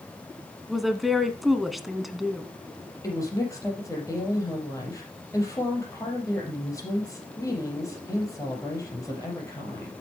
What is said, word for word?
was a very foolish thing to do. It was mixed up with their daily home life and formed part of their amusements, meetings, and celebrations of every kind.